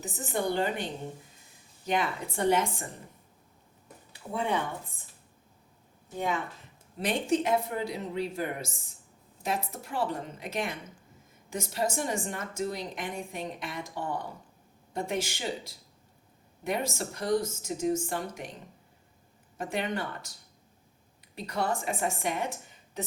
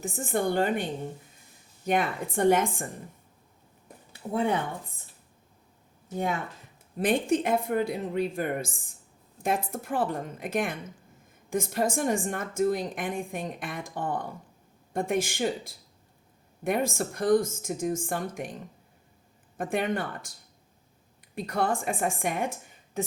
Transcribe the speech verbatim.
This is a learning. Yeah, it's a lesson. What else? Yeah, make the effort in reverse. That's the problem. Again, this person is not doing anything at all, but they should. They're supposed to do something, but they're not. Because, as I said, this